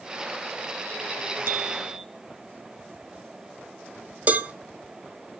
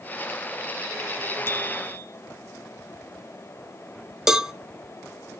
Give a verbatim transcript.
(no speech)